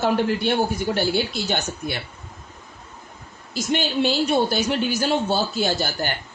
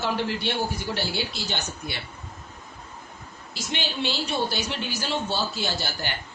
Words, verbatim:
Accountability है वो किसी को डेलीगेट की जा सकती है। इसमें मेन जो होता है इसमें डिवीज़न ऑफ वर्क किया जाता है।